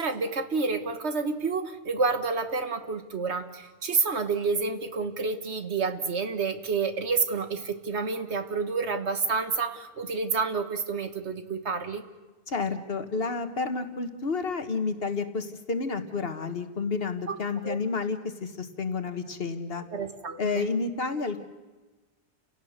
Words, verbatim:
Vorrebbe capire qualcosa di più riguardo alla permacultura. Ci sono degli esempi concreti di aziende che riescono effettivamente a produrre abbastanza utilizzando questo metodo di cui parli? Certo, la permacultura imita gli ecosistemi naturali, combinando piante e Ok, animali che si sostengono a vicenda. interessante. Eh, in Italia